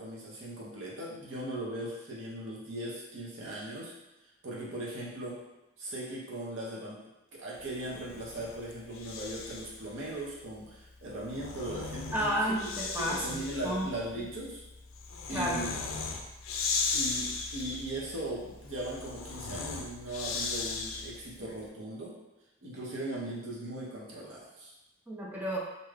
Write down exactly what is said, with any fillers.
automatización completa. Yo no lo veo sucediendo en unos diez, quince años, porque por ejemplo, sé que con las querían reemplazar, por ejemplo, en Nueva York a los plomeros con herramientas de la gente. Ah, ¿qué te pasa? Ladrillos. Claro. Y, y, y eso ya van como quince años y no ha habido un éxito rotundo, inclusive en ambientes muy controlados. No, pero